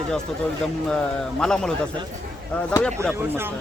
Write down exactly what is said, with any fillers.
जो असतो तो एकदम मालामाल होत असेल. जाऊया पुढे आपण मस्त.